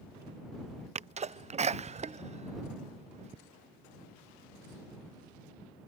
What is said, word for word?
(no speech)